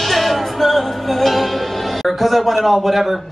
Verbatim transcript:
Because I want it all, whatever.